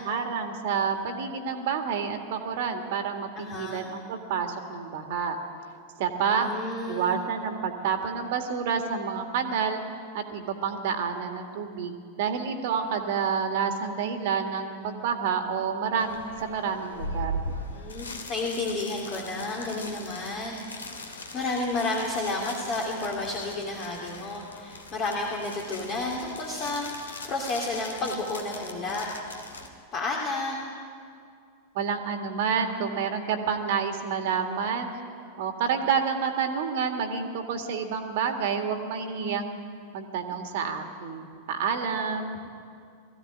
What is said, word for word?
Harang sa paligid ng bahay at bakuran para mapigilan ang pagpasok ng baha. Isa pa, iwasan ang pagtapon ng basura sa mga kanal at iba pang daanan ng tubig dahil ito ang kadalasang dahilan ng pagbaha o maraming sa maraming lugar. Hmm, naiintindihan ko na. Ang galing naman. Maraming maraming salamat sa impormasyong ibinahagi mo. Marami akong natutunan tungkol sa proseso ng pagbuo ng ulap. Paalam! Walang anuman, kung meron ka pang nais malaman o karagdagang katanungan maging tungkol sa ibang bagay, huwag mahihiyang magtanong sa akin. Paalam!